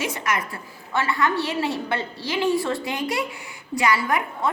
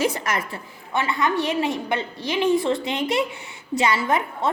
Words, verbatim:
इस अर्थ। और हम ये नहीं बल ये नहीं सोचते हैं कि जानवर और